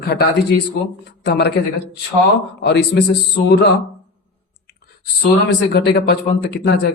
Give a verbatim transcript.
घटा दीजिए इसको, तो हमारा क्या जाएगा छ और इसमें से सोलह, सोलह में से घटेगा पचपन तो कितना जाएगा